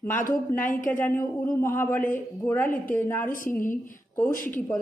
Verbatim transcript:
মাধব নায়িকা যেন উরু মহাবলে, গোড়ালিতে নারী সিংহী কৌশিকী পদ